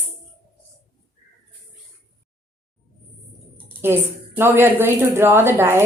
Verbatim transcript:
Yes, now we are going to draw the diagram.